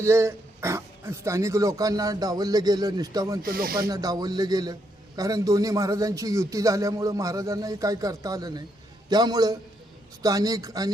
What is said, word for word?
जे स्थानिक लोकांना डावललं गेलं, निष्ठावंत लोकांना डावललं गेलं, कारण दोन्ही महाराजांची युती झाल्यामुळं महाराजांनाही काय करता आलं नाही. त्यामुळं स्थानिक आणि